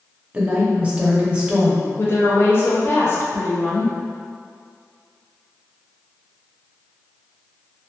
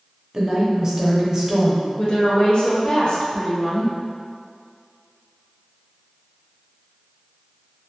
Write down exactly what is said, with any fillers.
The night was dark and stormy. "Whither away so fast, pretty one?"